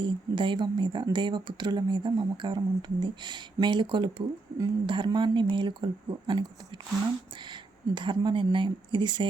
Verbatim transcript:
దైవం మీద, దేవపుత్రుల మీద మమకారం ఉంటుంది. మేలుకొలుపు, ధర్మాన్ని మేలుకొలుపు అని గుర్తుపెట్టుకున్నాం. ధర్మ నిర్ణయం, ఇది సే